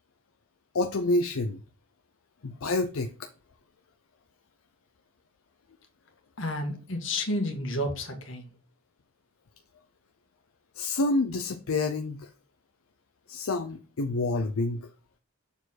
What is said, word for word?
automation, biotech. And it's changing jobs again. Some disappearing, some evolving.